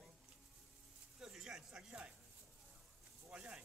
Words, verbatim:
这几下，三几下，五下。